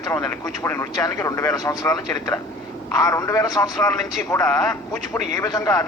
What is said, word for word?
చరిత్ర ఉందండి కూచిపూడి నృత్యానికి రెండు వేల సంవత్సరాల చరిత్ర. ఆ రెండు వేల సంవత్సరాల నుంచి కూడా కూచిపూడి ఏ విధంగా